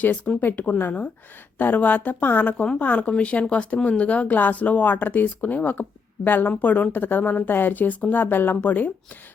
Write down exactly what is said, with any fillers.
చేసుకుని పెట్టుకున్నాను. తర్వాత పానకం పానకం విషయానికి వస్తే ముందుగా గ్లాసులో వాటర్ తీసుకుని ఒక బెల్లం పొడి ఉంటుంది కదా మనం తయారు చేసుకుంది, ఆ బెల్లం పొడి